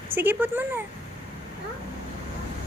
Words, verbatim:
Sige, put mo na.